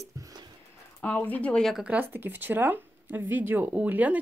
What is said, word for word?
А увидела я как раз-таки вчера в видео у Лены